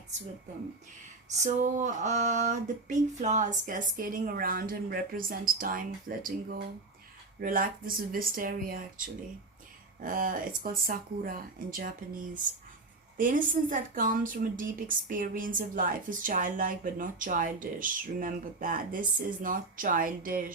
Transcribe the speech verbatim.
with them. So uh, the pink flowers cascading around him represent time of letting go. Relax. This is wisteria actually. Uh, it's called sakura in Japanese. The innocence that comes from a deep experience of life is childlike but not childish. Remember that. This is not childish.